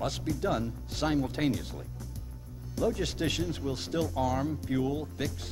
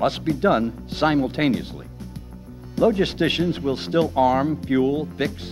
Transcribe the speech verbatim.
must be done simultaneously. Logisticians will still arm, fuel, fix,